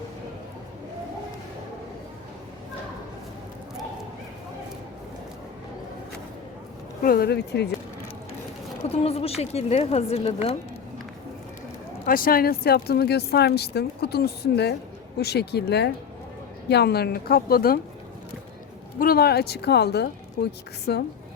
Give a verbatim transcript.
Buraları bitireceğim. Kutumuzu bu şekilde hazırladım. Aşağıya nasıl yaptığımı göstermiştim. Kutunun üstünde bu şekilde yanlarını kapladım. Buralar açık kaldı. Bu iki kısım.